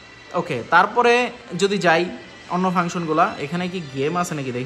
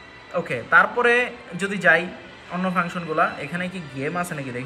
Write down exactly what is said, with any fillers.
ওকে, তারপরে যদি যাই অন্য ফাংশনগুলা, এখানে কি গেম আছে নাকি দেখি।